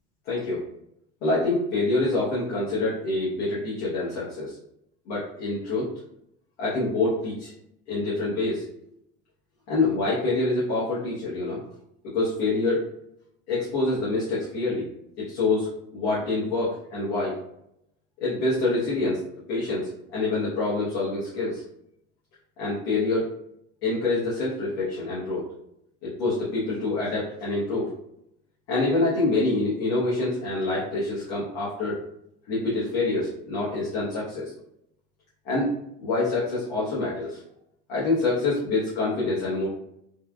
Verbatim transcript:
Thank you. Well, I think failure is often considered a better teacher than success. But in truth, I think both teach in different ways. And why failure is a powerful teacher, you know? Because failure exposes the mistakes clearly. It shows what didn't work and why. It builds the resilience, the patience, and even the problem solving skills. And failure encourages the self reflection and growth. It pushes the people to adapt and improve. And even I think many in- innovations and life lessons come after repeated failures, not instant success. And why success also matters. I think success builds confidence and